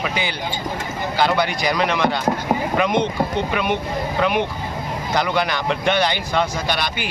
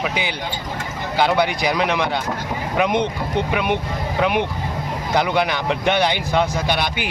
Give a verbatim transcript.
પટેલ કારોબારી ચેરમેન અમારા, પ્રમુખ, ઉપપ્રમુખ, પ્રમુખ તાલુકાના બધા જ આવીને સહ સહકાર આપી